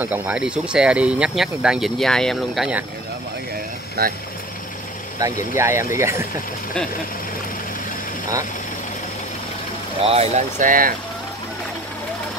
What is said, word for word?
Còn phải đi xuống xe đi nhắc nhắc đang vịn vai em luôn cả nhà. Đây. Đang vịn vai em đi ra. Đó. Rồi lên xe.